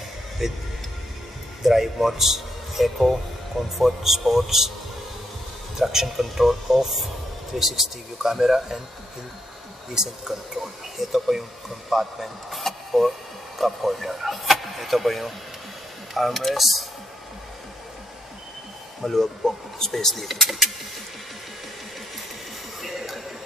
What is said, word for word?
with drive modes: Eco, Comfort, Sports, traction control off, three sixty view camera, and hill descent control. Ito po yung compartment for cup holder. Ito po yung armrest. Maluwag po space dito.